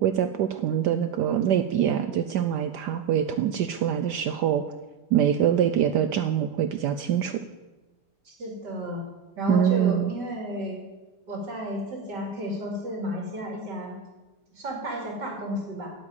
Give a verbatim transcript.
会在不同的那个类别，就将来它会统计出来的时候，每个类别的账目会比较清楚。是的，然后就嗯因为我在这家可以说是马来西亚一家算大一家大公司吧。